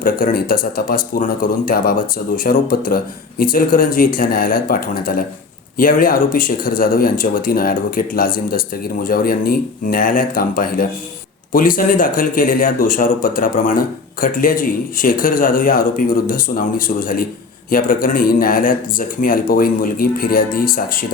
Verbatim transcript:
प्रकरणी तसा तपास पूर्ण करून त्याबाबतचं दोषारोपपत्र इचलकरंजी इथल्या न्यायालयात पाठवण्यात आलं। यावेळी आरोपी शेखर जाधव यांच्या वतीनं ॲडव्होकेट लाजिम दस्तगीर मुजावर यांनी न्यायालयात काम पाहिलं। पोलिसांनी दाखल केलेल्या दोषारोपपत्राप्रमाणे खटल्याची शेखर जाधव या आरोपी विरुद्ध सुनावणी सुरू झाली। या प्रकरणी न्यायालयात जखमी अल्पवयीन मुलगी, फिर्यादी, साक्षीदार